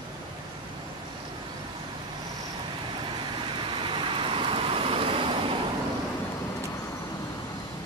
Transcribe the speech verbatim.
(no speech)